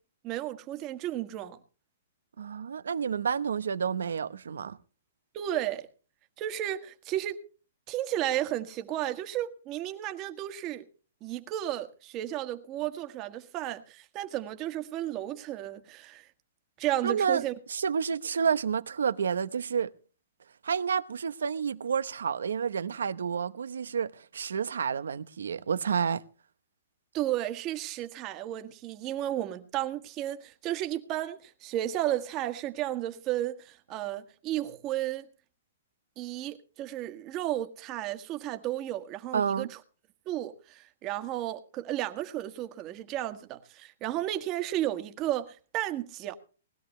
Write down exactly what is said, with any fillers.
没有出现症状。啊，那你们班同学都没有是吗？对，就是其实听起来也很奇怪，就是明明大家都是一个学校的锅做出来的饭，但怎么就是分楼层这样他子出现？们是不是吃了什么特别的？就是他应该不是分一锅炒的，因为人太多，估计是食材的问题，我猜。对，是食材问题，因为我们当天就是一般学校的菜是这样子分，呃，一荤一就是肉菜、素菜都有，然后一个嗯纯素，然后可能两个纯素可能是这样子的，然后那天是有一个蛋饺。